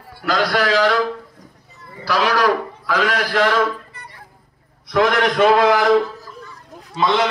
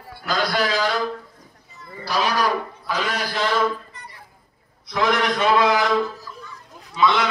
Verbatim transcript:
నరసయ్య గారు, తమ్ముడు అవినాష్ గారు, సోదరి శోభ గారు, మల్ల